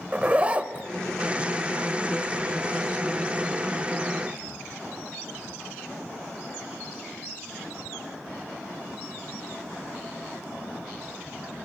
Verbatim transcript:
(no speech)